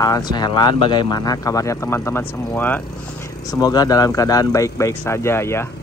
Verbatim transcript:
Alan Suherlan, bagaimana kabarnya teman-teman semua? Semoga dalam keadaan baik-baik saja ya.